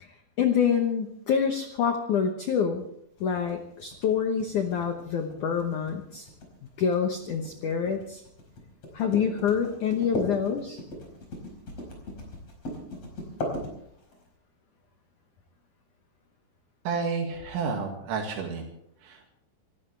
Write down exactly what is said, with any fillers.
And then there's folklore too, like stories about the Burmans, ghosts and spirits. Have you heard any of those? I have actually.